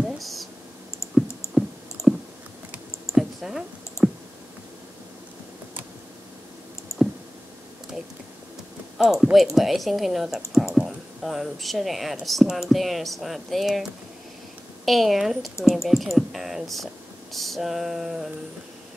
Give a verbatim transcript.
this, like that, like, oh, wait, but I think I know the problem. Um, should I add a slab there and a slab there? And maybe I can add some,